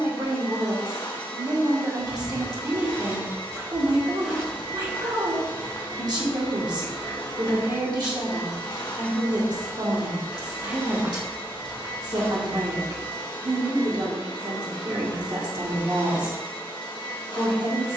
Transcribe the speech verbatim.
Brainwave. No one will understand anything. Oh my god, my girl! And she rose, with her hair disheveled and her lips foaming. Silent, said Arthritic, who knew the delicate sense of hearing possessed under walls. For heaven's